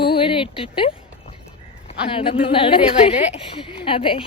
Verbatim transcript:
പൂവരെ ഇട്ടിട്ട് നടന്ന് നടന്ന് വരെ. അതെ.